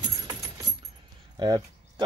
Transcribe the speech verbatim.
Uh,